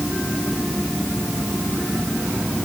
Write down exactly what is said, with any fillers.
(no speech)